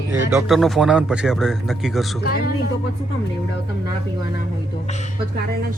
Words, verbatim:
એ ડોક્ટરનો phone આવે ને પછી આપણે નક્કી કરશું. એમ નહીં તો પછી શું કામ લેવડાવ, તમે ના પીવાના હોય તો પછી કારેલા